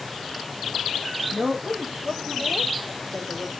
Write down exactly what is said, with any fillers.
No, what's the day?